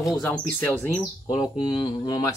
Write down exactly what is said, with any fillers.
Vou usar um pincelzinho, coloco um, uma